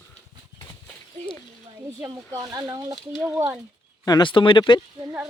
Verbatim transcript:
Hindi siya mukhang anong nakuyawan. Ah, nas tumoy dapit?